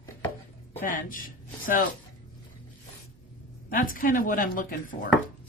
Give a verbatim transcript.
bench. So that's kind of what I'm looking for.